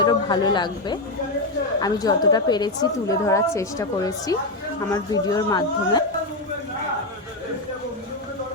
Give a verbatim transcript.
ভালো লাগবে। আমি যতটা পেরেছি তুলে ধরার চেষ্টা করেছি আমার ভিডিওর মাধ্যমে।